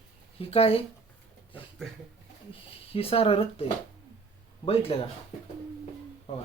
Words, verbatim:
ही काय ही सारं रक्त आहे, बघितलं का?